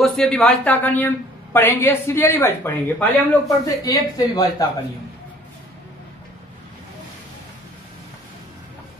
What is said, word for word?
से विभाज्यता का नियम पढ़ेंगे, सीरियली वाइज पढ़ेंगे। पहले हम लोग पढ़ते एक से विभाज्यता का नियम।